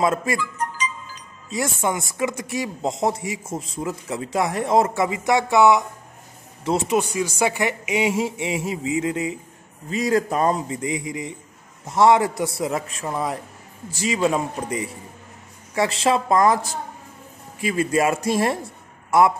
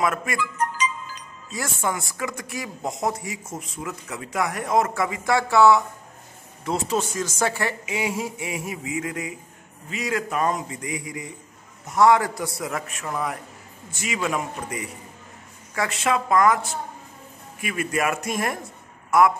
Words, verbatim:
समर्पित ये संस्कृत की बहुत ही खूबसूरत कविता है और कविता का दोस्तों शीर्षक है एहि एहि वीर रे वीरताम विदेहि रे भारतस्य रक्षणाय जीवनम प्रदेहि। कक्षा पाँच की विद्यार्थी हैं आप।